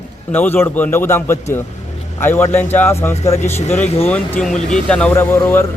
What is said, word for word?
नऊ जोडपं नऊ दाम्पत्य आईवडिलांच्या संस्काराची शिदोरी घेऊन ती मुलगी त्या नवऱ्याबरोबर